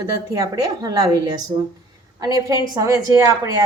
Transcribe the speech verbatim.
મદદથી આપણે હલાવી લેશું। અને ફ્રેન્ડ્સ હવે જે આપણે